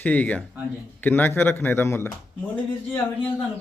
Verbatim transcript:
ਠੀਕ ਆ। ਹਾਂਜੀ। ਕਿੰਨਾ ਕੁ ਰੱਖਣਾ ਇਹਦਾ ਮੁੱਲ? ਮੁੱਲ ਵੀਰ ਜੀ ਇਹੋ ਜਿਹੀਆਂ ਤੁਹਾਨੂੰ